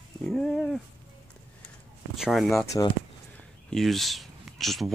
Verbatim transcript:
Yeah. I'm trying not to use just